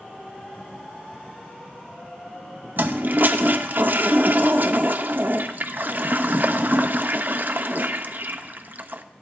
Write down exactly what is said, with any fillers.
(no speech)